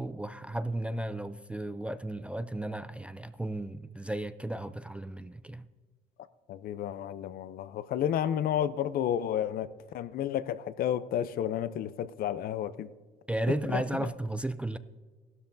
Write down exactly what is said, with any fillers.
وحابب ان انا لو في وقت من الاوقات ان انا يعني اكون زيك كده او بتعلم منك يعني. حبيبي يا معلم والله، وخلينا يا عم نقعد برضو يعني اكمل لك الحكاوي بتاع الشغلانات اللي فاتت على القهوة كده. يا ريت، انا عايز اعرف التفاصيل كلها.